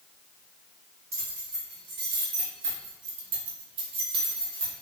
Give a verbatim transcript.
(no speech)